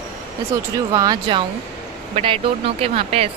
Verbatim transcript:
मैं सोच रही हूँ वहाँ जाऊँ, बट आई डोंट नो कि वहाँ पे